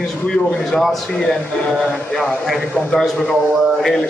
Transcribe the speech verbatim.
Het is een goede organisatie en uh, ja, eigenlijk kwam Duisburg al uh, redelijk